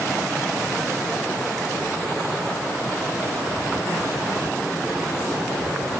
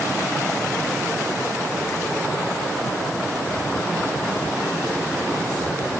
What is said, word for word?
(no speech)